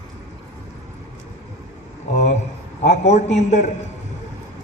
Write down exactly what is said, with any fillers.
આ કોર્ટની અંદર